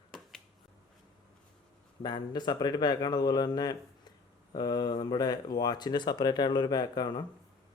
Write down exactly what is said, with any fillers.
ബാൻഡിൻ്റെ separate പാക്കാണ്. അതുപോലെ തന്നെ നമ്മുടെ വാച്ചിൻ്റെ സെപ്പറേറ്റ് ആയിട്ടുള്ളൊരു പാക്കാണ്.